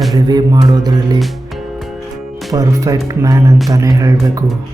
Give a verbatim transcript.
Review ಮಾಡೋದ್ರಲ್ಲಿ perfect man ಅಂತಲೇ ಹೇಳಬೇಕು.